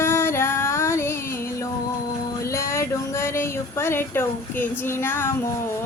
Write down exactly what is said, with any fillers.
રે લોલ ડુંગર ઉપર ટોકે જીના મો